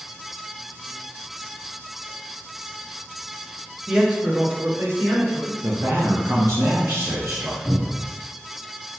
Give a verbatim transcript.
The expert ought to replace the amateur. The batter comes next, said Stark.